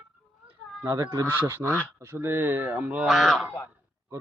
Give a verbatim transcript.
না দেখলে বিশ্বাস না। আসলে আমরা